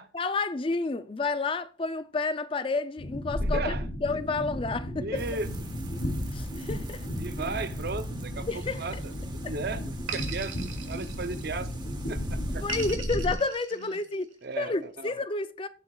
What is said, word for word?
Caladinho. Vai lá, põe o pé na parede, encosta o chão e vai alongar. Isso. E vai, pronto. Daqui a pouco nada. É, fica quieto. Para de fazer fiasco. Foi isso, exatamente. Eu falei assim, é, cara, não precisa do escândalo.